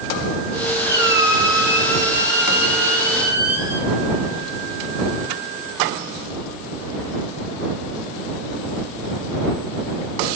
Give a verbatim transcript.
(no speech)